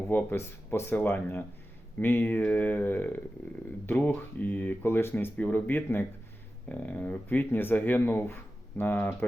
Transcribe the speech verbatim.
в опис посилання. Мій друг і колишній співробітник в квітні загинув на